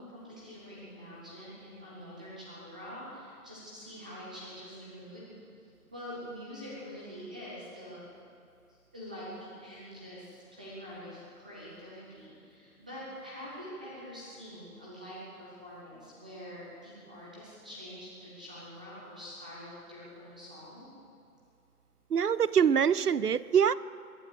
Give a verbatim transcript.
a completely reimagine in another genre just to see how it changes your mood. Well, music really is a, like an endless playground of creativity. But have you ever seen a live performance where the artist changed the genre or style of their own song? Now that you mentioned it, yeah,